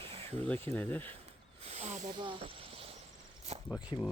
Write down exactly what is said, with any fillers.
Şuradaki nedir? Aa baba. Bakayım o.